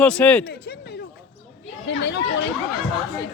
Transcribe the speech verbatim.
Tos het.